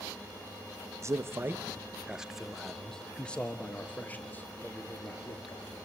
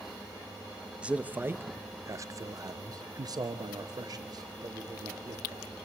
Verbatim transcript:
Is it a fight? Asheville Adams, who saw by our freshness that we did not look.